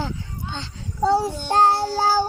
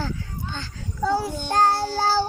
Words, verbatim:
Kung dalawa